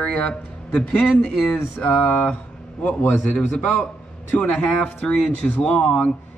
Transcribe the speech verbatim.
area. The pin is, uh, what was it? It was about two and a half, three inches long,